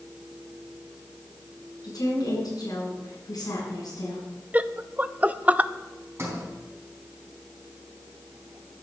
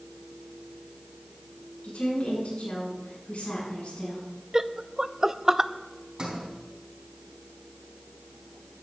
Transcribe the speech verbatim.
He turned in to Joe, who sat next to him.